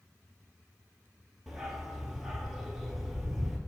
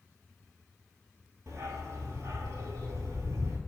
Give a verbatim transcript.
(no speech)